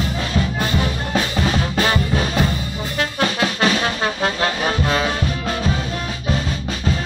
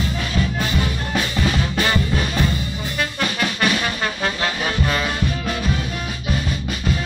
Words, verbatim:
(no speech)